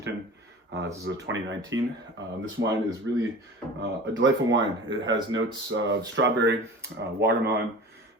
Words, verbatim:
Uh, this is a twenty nineteen. Um, this wine is really uh, a delightful wine. It has notes of strawberry, uh, watermelon,